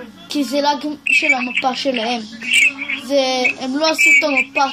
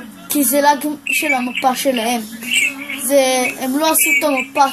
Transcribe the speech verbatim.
כי זה לג של המפה שלהם. זה, הם לא עשו את המפה